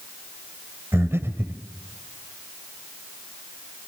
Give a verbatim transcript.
(no speech)